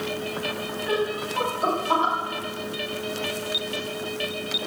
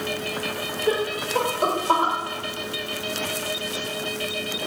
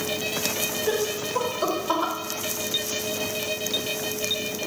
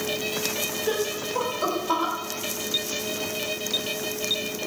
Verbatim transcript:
(no speech)